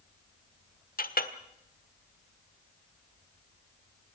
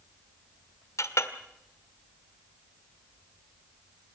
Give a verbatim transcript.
(no speech)